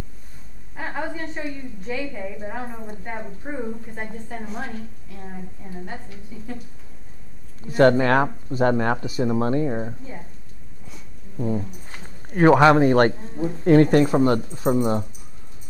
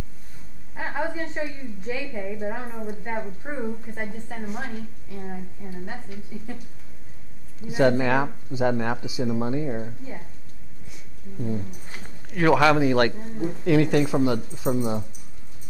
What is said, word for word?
I was going to show you JPay, but I don't know what that would prove because I just sent a money and, and a message. You know Is that an app? Is that an app to send the money, or? Yeah. Hmm. You don't have any like anything from the from the